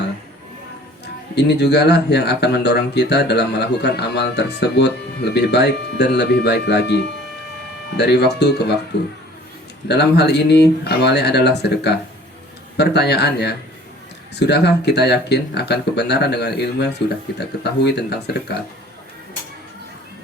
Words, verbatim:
Ini jugalah yang akan mendorong kita dalam melakukan amal tersebut lebih baik dan lebih baik lagi dari waktu ke waktu. Dalam hal ini, amalnya adalah sedekah. Pertanyaannya, sudahkah kita yakin akan kebenaran dengan ilmu yang sudah kita ketahui tentang sedekah?